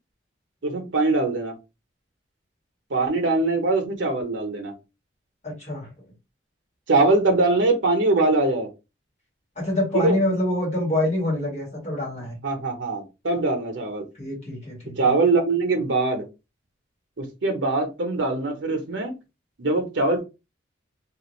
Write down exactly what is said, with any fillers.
तो उसमें पानी डाल देना। पानी डालने के बाद उसमें चावल डाल देना। अच्छा। चावल तब डालने हैं पानी उबाल आ जाए। अच्छा, जब ठीक है। पानी में मतलब वो एकदम बॉइलिंग होने लगे ऐसा तब डालना है? हाँ हाँ हाँ, तब डालना चावल। फिर ठीक है, ठीक है। चावल डालने के बाद, उसके बाद तुम डालना फिर उसमें, जब वो चावल